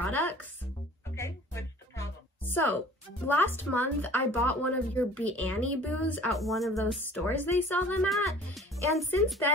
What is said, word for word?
products. Okay, what's the problem? So, last month I bought one of your Be Annie boos at one of those stores they sell them at, and since then